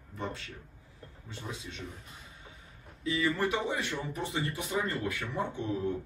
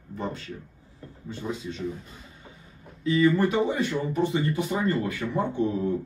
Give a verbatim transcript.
вообще. Мы же в России живем. И мой товарищ, он просто не посрамил вообще марку